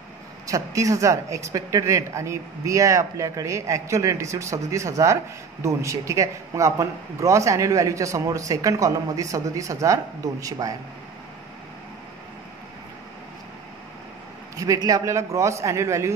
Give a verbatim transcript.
छत्तीस हजार expected rent आणि बी आहे आपल्याकडे ॲक्च्युअल रेंट रिसिव्ड सदतीस हजार दोनशे. ठीक आहे, मग आपण ग्रॉस ॲन्युअल व्हॅल्यूच्या समोर सेकंड कॉलममध्ये सदतीस हजार दोनशे बाय हे भेटले आपल्याला ग्रॉस ॲन्युअल व्हॅल्यू